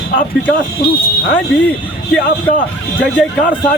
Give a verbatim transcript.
आप विकास पुरुष हैं भी कि आपका जय जयकार